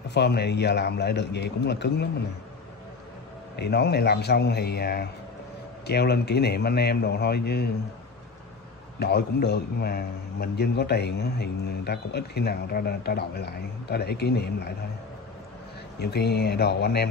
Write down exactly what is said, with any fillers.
Cái phơm này giờ làm lại được vậy cũng là cứng lắm nè. Thì nón này làm xong thì à, treo lên kỷ niệm anh em đồ thôi, chứ đội cũng được, nhưng mà mình dưng có tiền á, thì người ta cũng ít khi nào ta ta đội lại, ta để kỷ niệm lại thôi. Nhiều khi đồ anh em